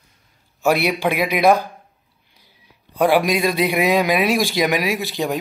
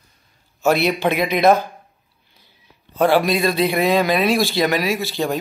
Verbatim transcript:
और ये फट गया टेढ़ा। और अब मेरी तरफ देख रहे हैं, मैंने नहीं कुछ किया, मैंने नहीं कुछ किया भाई।